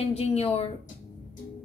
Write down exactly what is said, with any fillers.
changing your